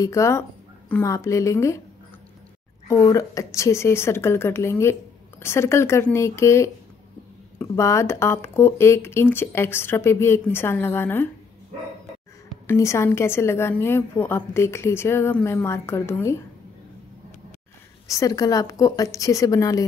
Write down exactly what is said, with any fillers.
का माप ले लेंगे और अच्छे से सर्कल कर लेंगे। सर्कल करने के बाद आपको एक इंच एक्स्ट्रा पे भी एक निशान लगाना है। निशान कैसे लगानी है वो आप देख लीजिएगा, मैं मार्क कर दूंगी। सर्कल आपको अच्छे से बना लेना